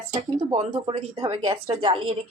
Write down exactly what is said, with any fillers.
গ্যাসটা কিন্তু বন্ধ করে দিতে হবে, গ্যাসটা জ্বালিয়ে রেখে